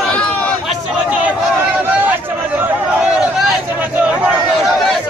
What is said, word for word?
পাঁচশো বছর পাঁচশো বছর পাঁচশো বছর